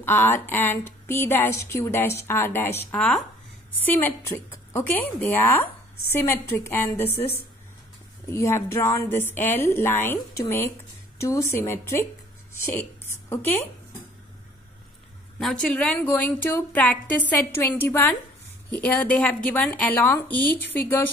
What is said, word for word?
R and P dash Q dash R dash are symmetric. Okay, they are symmetric, and this is, you have drawn this L line to make two symmetric shapes. Okay. Now children, going to practice set twenty-one. Here they have given along each figure